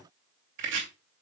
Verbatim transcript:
(no speech)